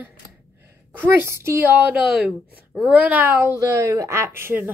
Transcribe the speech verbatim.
Cristiano Ronaldo action